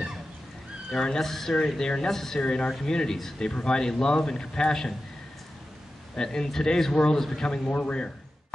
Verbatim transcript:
They are necessary, they are necessary in our communities. They provide a love and compassion that in today's world is becoming more rare.